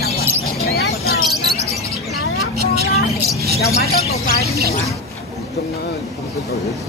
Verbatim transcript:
Dầu máy có cầu phai chứ hả? Không, không có cầu.